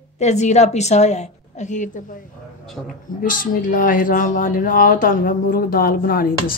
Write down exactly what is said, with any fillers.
ते जीरा पिसा होया है अखीर ते भाई चलो बिस्मिल्लाहिर्रहमानिर्रहीम आओ तुहानू मैं मुर्ग दाल बनानी दस